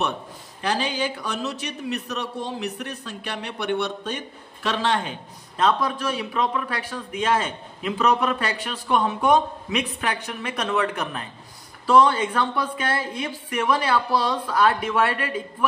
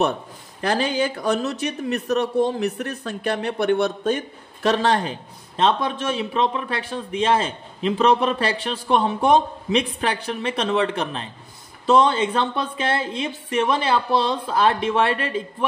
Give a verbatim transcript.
यानी एक अनुचित मिश्र को मिश्रित संख्या में परिवर्तित करना है। यहाँ पर जो इम्प्रॉपर फ्रैक्शंस दिया है, इम्प्रॉपर फ्रैक्शंस को हमको मिक्स फ्रैक्शन में कन्वर्ट करना है। तो एग्जांपल्स क्या है, if seven apples are divided equal